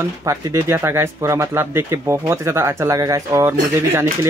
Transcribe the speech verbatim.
Party दे दिया था guys. पूरा मतलब देख के बहुत ज़्यादा अच्छा लगा गाइस, और मुझे भी जाने के लिए